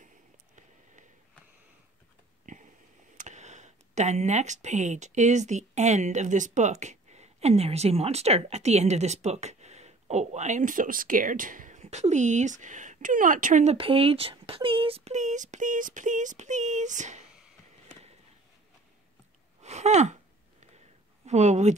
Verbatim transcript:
The next page is the end of this book, and there is a monster at the end of this book. Oh, I am so scared. Please, do not turn the page. Please, please, please, please, please. Huh. Well,